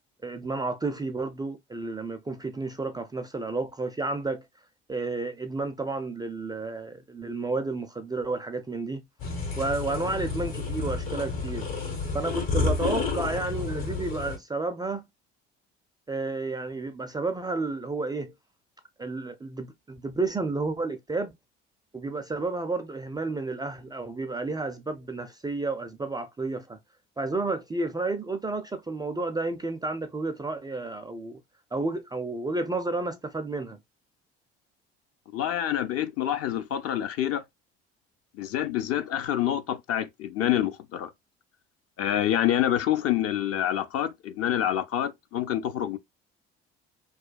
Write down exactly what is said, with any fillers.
ادمان عاطفي برضو اللي لما يكون في اتنين شركاء في نفس العلاقه. في عندك آه، ادمان طبعا لل- للمواد المخدره والحاجات من دي، و- وانواع الادمان كتير واشكالها كتير. فانا كنت بتوقع يعني ان دي بيبقى سببها، آه، يعني بيبقى سببها اللي هو ايه، الدبريشن اللي هو الاكتئاب. وبيبقى سببها برضو إهمال من الأهل، أو بيبقى ليها أسباب نفسية وأسباب عقلية. ف... فأسبابها كتير. فأنا قلت أناقشك في الموضوع ده، يمكن أنت عندك وجهة رأي أو أو وجه- أو وجهة نظر أنا أستفاد منها. والله انا بقيت ملاحظ الفتره الاخيره، بالذات بالذات اخر نقطه بتاعت ادمان المخدرات. آه يعني انا بشوف ان العلاقات ادمان العلاقات ممكن تخرج